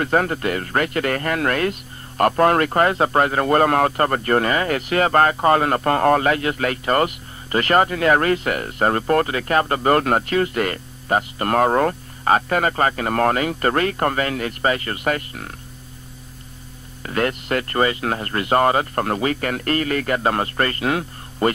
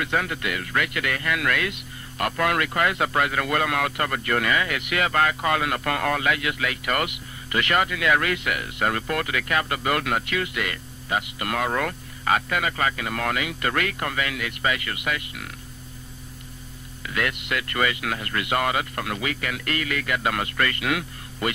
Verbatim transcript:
Representatives Richard A. Henrys, upon request of President William R. Tubman Junior, is hereby calling upon all legislators to shorten their recess and report to the Capitol building on Tuesday, that's tomorrow, at ten o'clock in the morning to reconvene a special session. This situation has resulted from the weekend illegal demonstration